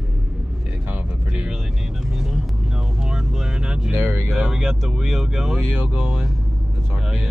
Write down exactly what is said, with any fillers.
They come up a pretty... Do you really need them, you know? No horn blaring at you. There we go. There we got the wheel going. Wheel going. That's our